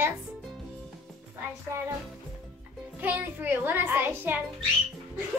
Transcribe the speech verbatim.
Yes. Eyeshadow. Kaylee, for you, what did I say? Eyeshadow.